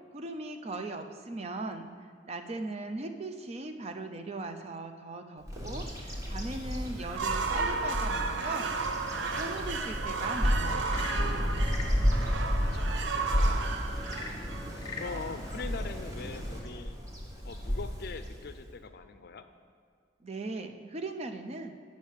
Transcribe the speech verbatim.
구름이 거의 없으면 낮에는 햇빛이 바로 내려와서 더 덥고 밤에는 열이 빨리 빠져나와서 소문이 있을 때가 많아요. 그럼 푸른 날에는 왜 봄이 더 무겁게 느껴질 때가 많은 거야? 네, 흐린 날에는